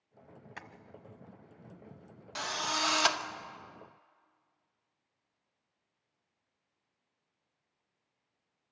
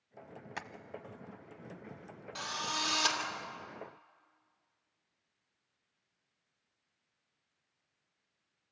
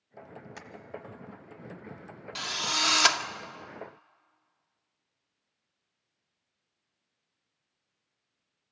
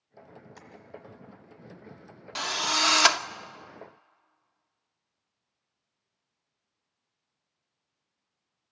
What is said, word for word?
(no speech)